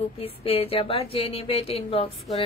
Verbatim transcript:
two piece পেয়ে যাবা, যে নেবে এটা ইনবক্স করে